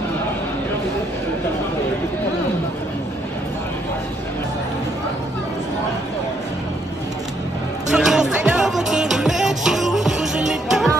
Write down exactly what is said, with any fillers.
I never could have met you. Usually